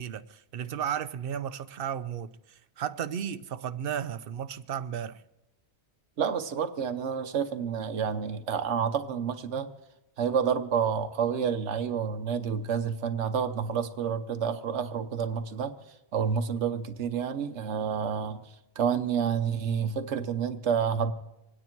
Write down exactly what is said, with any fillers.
جميلة، اللي بتبقى عارف ان هي ماتشات حياة وموت. حتى دي فقدناها في الماتش بتاع امبارح. لا بس برضه يعني انا شايف ان يعني انا اعتقد ان الماتش ده هيبقى ضربة قوية للعيبة والنادي والجهاز الفني. اعتقد ان خلاص كولر كده اخره اخره كده الماتش ده او الموسم ده بالكتير يعني. آه كمان يعني فكرة ان انت